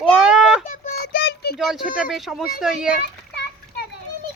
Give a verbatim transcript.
ও জল ছিটাবে সমস্ত ইয়ে